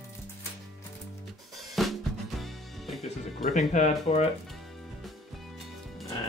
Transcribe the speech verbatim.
I think this is a gripping pad for it. Uh,